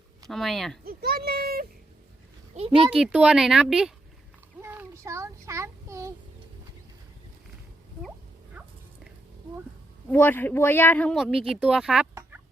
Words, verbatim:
ทำไมอ่ะอีกตัวนึงมีกี่ตัวไหนนับดิหนึ่งสองสามสี่วัววัวย่าทั้งหมดมีกี่ตัวครับ